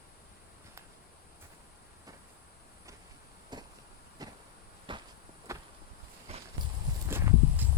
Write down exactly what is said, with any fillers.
(no speech)